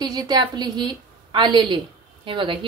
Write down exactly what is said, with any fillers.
ती जिथे आपली ही आलेली हे बघा ही